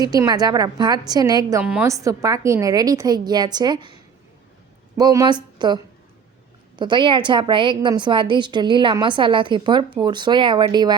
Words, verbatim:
સીટીમાં જ આપણા ભાત છે ને એકદમ મસ્ત પાકીને રેડી થઈ ગયા છે, બહુ મસ્ત. તો તૈયાર છે આપણા એકદમ સ્વાદિષ્ટ લીલા મસાલાથી ભરપૂર સોયા વડી